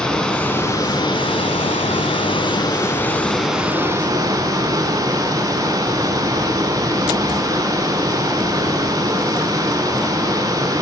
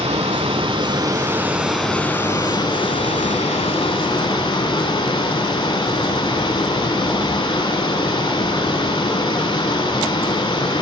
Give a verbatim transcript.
(no speech)